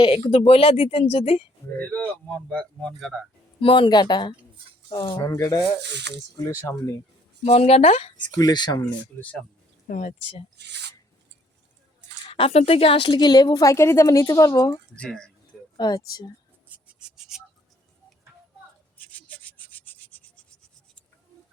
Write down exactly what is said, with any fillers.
একটু বইলা দিতেন যদি। মনগাডা মনগাডা ও মনগাডা স্কুলের সামনে। মনগাডা স্কুলের সামনে। আচ্ছা, আপনার থেকে আসলে কি লেবু পাইকারি দামে নিতে পারবো? জি। আচ্ছা,